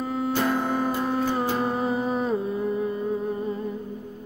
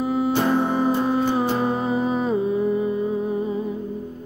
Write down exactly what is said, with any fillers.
(no speech)